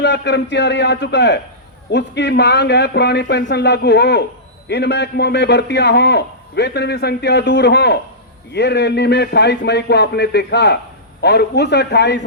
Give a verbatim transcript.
कर्मचारी आ चुका है, उसकी मांग है पुरानी पेंशन लागू हो, इन महकमों में भर्तियां हो, वेतन विसंगतियां दूर हो। ये रैली में अट्ठाईस मई को आपने देखा और उस अट्ठाईस